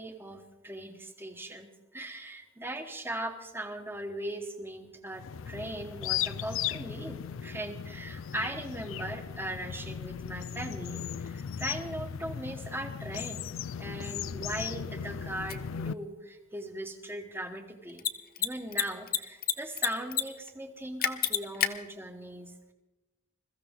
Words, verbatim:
of train stations. That sharp sound always meant a train was about to leave, and I remember uh, rushing with my family, trying not to miss our train. And while the guard blew his whistle dramatically, even now the sound makes me think of long journeys